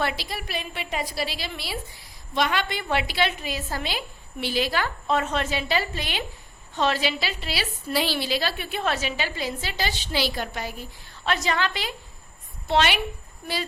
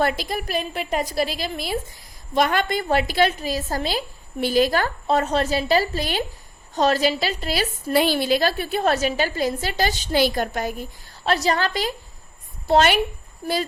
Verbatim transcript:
Vertical plane पे touch करेंगे means वहाँ पे वर्टिकल ट्रेस हमें मिलेगा और हॉरिजॉन्टल प्लेन हॉरिजॉन्टल ट्रेस नहीं मिलेगा क्योंकि हॉरिजॉन्टल प्लेन से टच नहीं कर पाएगी। और जहाँ पे पॉइंट मिल